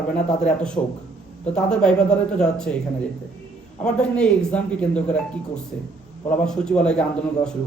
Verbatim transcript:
পারবে না, তাদের এত শোক, তো তাদের ভাইবা দ্বারাই তো যাচ্ছে এখানে যেতে। আবার দেখেন এই এক্সামকে কেন্দ্র করে কি করছে, বলা আবার সচিবালয়কে আন্দোলন করা শুরু